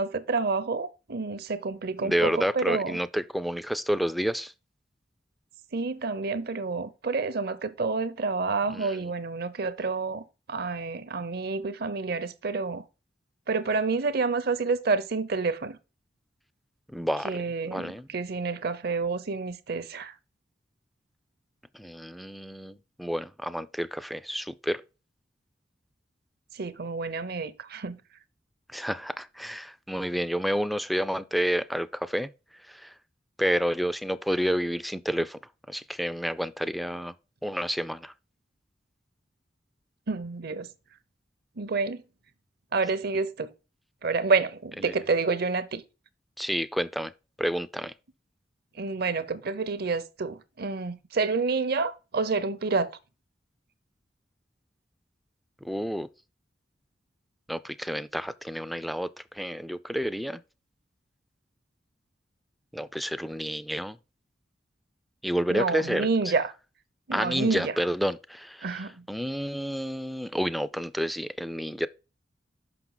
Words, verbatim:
de trabajo, mm, se complica un De poco, verdad, pero ¿y pero no te comunicas todos los días? sí, también, pero por eso, más que todo el trabajo y Mm, bueno, uno que otro eh, amigo y familiares, pero, pero para mí sería más fácil estar sin teléfono vale, que, vale. que sin el café o sin mis tés. Mm, bueno, amante del café, súper. Sí, como buena médica. Muy bien, yo me uno, soy amante al café, pero yo sí no podría vivir sin teléfono, así que me aguantaría una semana. Dios. Bueno, ahora sigues tú. Ahora, bueno, de que Eh, te digo yo una a ti. sí, cuéntame, pregúntame. Mm, Bueno, ¿qué preferirías tú? Mm, ¿Ser un ninja o ser un pirata? Uh, no, pues qué ventaja tiene una y la otra. ¿Qué? Yo creería, no, pues ser un niño y volvería a No, crecer. ninja. Ah, No, ninja, ninja. perdón. Mm, uy, no, pero entonces sí, el ninja.